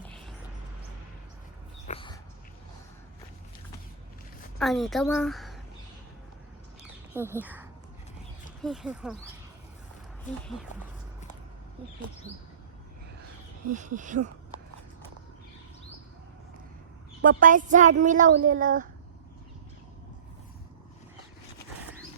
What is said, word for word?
อันนี้ก็มาबाप्पा झाड मी लावलेलं